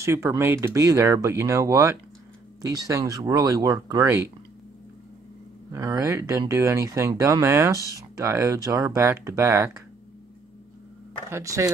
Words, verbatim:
super made to be there, but you know what? These things really work great. Alright, it didn't do anything dumbass. Diodes are back to back. I'd say